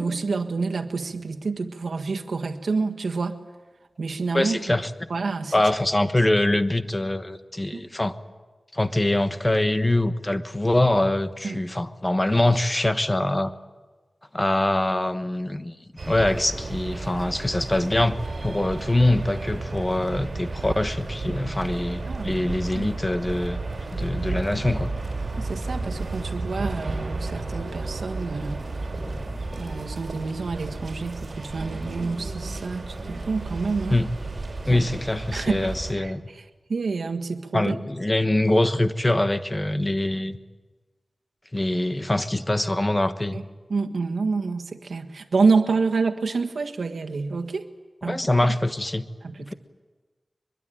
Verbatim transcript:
aussi leur donner la possibilité de pouvoir vivre correctement, tu vois. Mais Ouais, finalement, c'est clair. voilà, c'est Bah, enfin, c'est un peu le, le but. Euh, t'es- enfin, quand tu es en tout cas élu ou que tu as le pouvoir, euh, tu, enfin, normalement, tu cherches à, à, euh, ouais, avec ce qui, enfin, à ce que ça se passe bien pour euh, tout le monde, pas que pour euh, tes proches et puis, euh, enfin, les, les, les élites de, de, de la nation, quoi. c'est ça, parce que quand tu vois euh, certaines personnes, euh, euh, elles ont des maisons à l'étranger qui coûtent vingt millions, c'est ça, tu te dis bon quand même, hein. Hmm. Oui, c'est clair que c'est assez. Et il y a un petit Enfin, problème. il y a une grosse rupture avec euh, les, les, enfin, ce qui se passe vraiment dans leur pays. Hum, hum, non, non, non, c'est clair. Bon, on en parlera la prochaine fois, je dois y aller, ok? Ouais, ça marche, pas de souci. À plus tard.